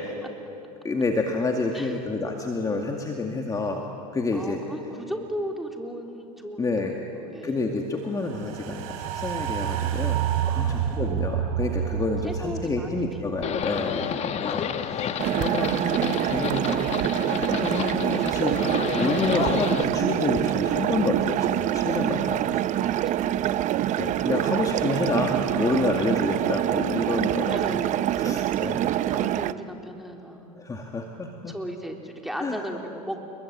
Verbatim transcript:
근데 일단 강아지를 키우기 때문에 아침 저녁을 산책은 해서 그게 아 그 이제 그 정도도 좋은 좋은 네. 거네요. 예. 근데 이제 조그마한 강아지가 아니라 삽살개여 가지고요. 엄청 크거든요. 그니까 그거는 좀 세상에 산책에 많이 힘이 들어가요. 예. 그래서 그런 것 때문에 사실 운동을 하다보다 키우고 한 번도 안 해 봤어요, 최근에. 그냥 하고 싶으면 해라. 모르면 알려주겠다. 뭐 이런 네. 저희 남편은 저 이제 좀 이렇게 앉아서 이렇게 뭐 먹